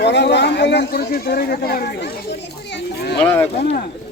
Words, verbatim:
রাম বলেন করেছি ধরে যেতে পারবি।